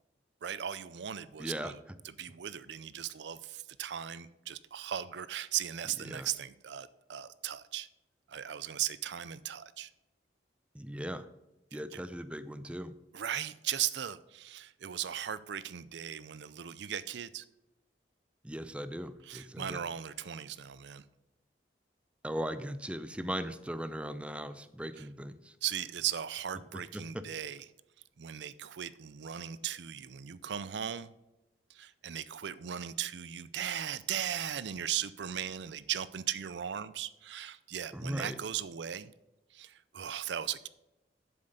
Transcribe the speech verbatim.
right? All you wanted was Yeah. to to be with her. Didn't you just love the time, just hug her? See, and that's the Yeah. next thing, uh, uh, touch. I, I was gonna say time and touch, Yeah. Yeah, touch is a big one too. right? Just the. It was a heartbreaking day when the little. You got kids? Yes, I do. Yes, I Mine do. are all in their twenties now, man. Oh, I got you. See, mine are still running around the house breaking things. See, it's a heartbreaking day when they quit running to you. When you come home and they quit running to you, Dad, Dad, and you're Superman and they jump into your arms. Yeah, when that Right. goes away, oh, that was a